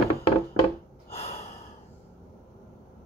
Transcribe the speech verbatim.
(no speech)